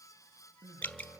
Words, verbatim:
Mm.